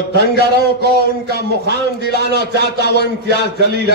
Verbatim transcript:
दंगरों को उनका मुकाम दिलाना चाहता वो इम्तियाज जलील